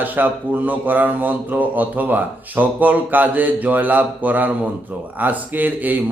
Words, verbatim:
আশা পূর্ণ করার মন্ত্র অথবা সকল কাজে জয়লাভ করার মন্ত্র। আজকের এই